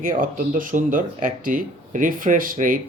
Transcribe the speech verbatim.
অত্যন্ত সুন্দর একটি রিফ্রেশ রেট